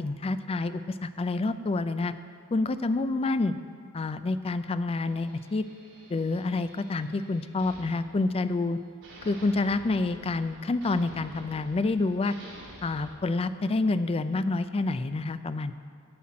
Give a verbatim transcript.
สิ่งท้าทายอุปสรรคอะไรรอบตัวเลยนะคะคุณก็จะมุ่งมั่นอ่าในการทำงานในอาชีพหรืออะไรก็ตามที่คุณชอบนะคะคุณจะดูคือคุณจะรักในการขั้นตอนในการทำงานไม่ได้ดูว่าอ่าผลลัพธ์จะได้เงินเดือนมากน้อยแค่ไหนนะคะประมาณ